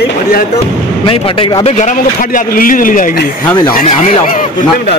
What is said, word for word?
बढ़िया तो नहीं फटेगा। अबे गरम होकर फट जाती, लिल्ली चली जाएगी। हमें लाओ, हमें हमें लाओ।